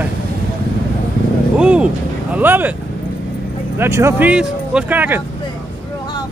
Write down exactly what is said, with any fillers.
Ooh, I love it. Is that your piece? What's cracking?